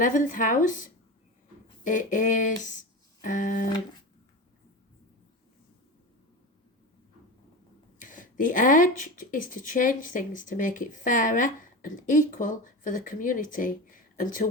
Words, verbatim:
eleventh house, it is uh, the urge is to change things to make it fairer and equal for the community and to